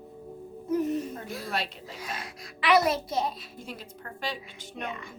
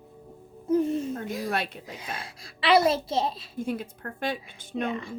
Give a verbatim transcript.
Or do you like it like that? I like it. You think it's perfect? No. Yeah.